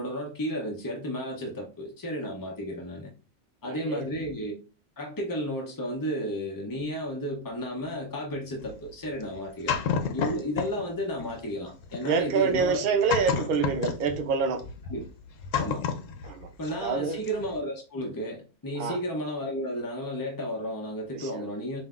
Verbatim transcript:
கீழ இருந்துச்சு. எடுத்து மேல வச்சது தப்பு. சரி நான் மாத்திக்கிறேன் நானு. அதே சரி. மாதிரி பிராக்டிகல் நோட்ஸ்ல வந்து நீயா வந்து பண்ணாம காப்பி அடிச்சது தப்பு. சரி நான் மாத்திக்கிறேன். இது இதெல்லாம் வந்து நான் மாத்திக்கலாம். ஏன்னா ஏற்க இது வேண்டிய என்னோட விஷயங்களை ஏற்றுக்கொள்வீர்கள். ஏற்றுக்கொள்ளணும். ஆமா. ஆமா. இப்ப நான் அதாவது சீக்கிரமா வரேன் ஸ்கூலுக்கு. நீ ஆ. சீக்கிரமாலாம் வரக்கூடாது. நாங்கலாம் லேட்டா வர்றோம். நாங்க திட்டு சரி. வாங்குறோம். நீயும்